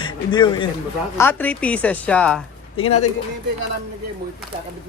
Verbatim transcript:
Hindi yung... Ah, three pieces siya. Tingnan natin. Hindi nga namin nag-multi, kakabit